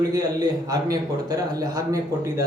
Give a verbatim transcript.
ಅಲ್ಲಿ ಆಜ್ಞೆ ಕೊಡ್ತಾರೆ, ಅಲ್ಲಿ ಆಜ್ಞೆ ಕೊಟ್ಟಿದ್ದಾರೆ.